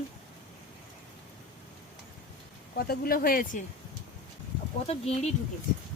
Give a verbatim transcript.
কতগুলো হয়েছে, কত গেঁড়ি ঢুকেছে।